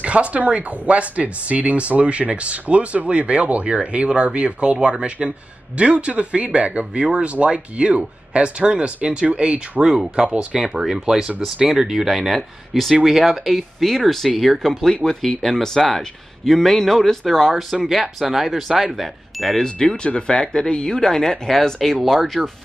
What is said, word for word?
Custom requested seating solution exclusively available here at Haylett R V of Coldwater, Michigan, due to the feedback of viewers like you, has turned this into a true couples camper in place of the standard dinette. You see, we have a theater seat here complete with heat and massage. You may notice there are some gaps on either side of that. That is due to the fact that a dinette has a larger